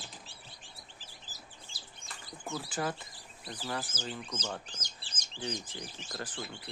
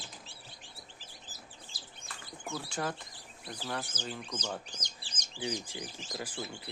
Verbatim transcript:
курчат з нашого інкубатора. Дивіться, які красуньки.